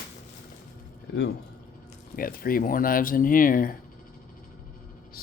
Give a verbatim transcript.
Ooh, we got three more knives in here.